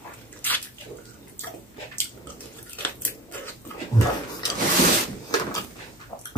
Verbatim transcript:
(no speech)